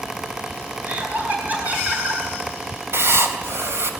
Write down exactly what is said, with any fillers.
(no speech)